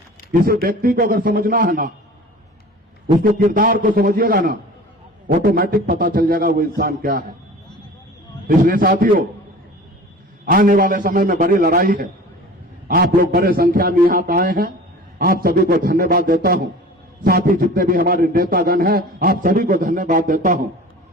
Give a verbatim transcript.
किसी व्यक्ति को अगर समझना है ना, उसको किरदार को समझिएगा ना, ऑटोमेटिक पता चल जाएगा वो इंसान क्या है। इसलिए साथियों, आने वाले समय में बड़ी लड़ाई है। आप लोग बड़े संख्या में यहां पे आए हैं, आप सभी को धन्यवाद देता हूं। साथ ही जितने भी हमारे नेतागण हैं, आप सभी को धन्यवाद देता हूं।